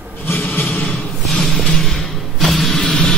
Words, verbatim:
(no speech)